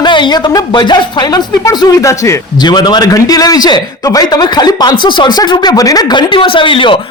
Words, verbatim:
અને અહીંયા તમને બજાજ ફાઇનાન્સ ની પણ સુવિધા છે, જેમાં તમારે ઘંટી લેવી છે તો ભાઈ તમે ખાલી પાંચસો સડસઠ રૂપિયા ભરીને ઘંટી વસાવી લ્યો